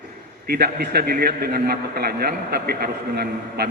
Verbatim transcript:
tidak bisa dilihat dengan mata telanjang, tapi harus dengan